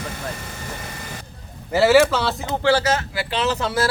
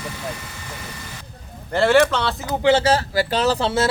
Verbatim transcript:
വില വില പ്ലാസ്റ്റിക് കുപ്പികളൊക്കെ വെക്കാനുള്ള സംവിധാനം